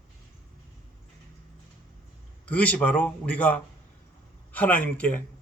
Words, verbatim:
그것이 바로 우리가 하나님께